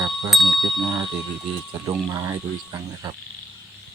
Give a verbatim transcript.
ครับก็มีคลิปหน้าดีๆจะลงมาให้ดูอีกครั้งนะครับ